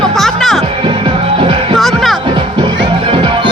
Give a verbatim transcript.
ভাবনা